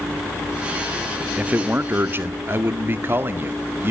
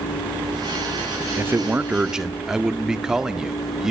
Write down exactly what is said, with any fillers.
If it weren't urgent, I wouldn't be calling you.